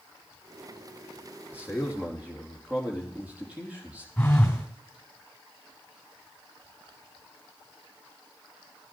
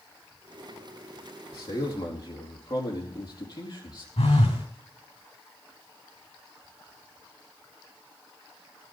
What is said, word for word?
sales manager in prominent institutions.